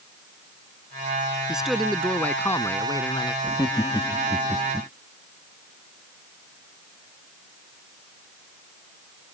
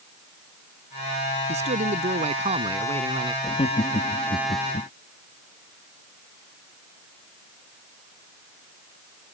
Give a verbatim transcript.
He stood in the doorway calmly, awaiting my next...